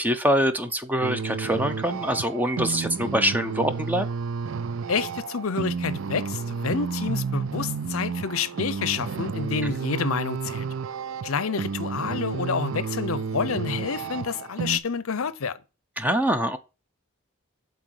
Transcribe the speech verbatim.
Vielfalt und Zugehörigkeit fördern kann? Also ohne, dass es jetzt nur bei schönen Worten bleibt? Echte Zugehörigkeit wächst, wenn Teams bewusst Zeit für Gespräche schaffen, in denen jede Meinung zählt. Kleine Rituale oder auch wechselnde Rollen helfen, dass alle Stimmen gehört werden. Ah,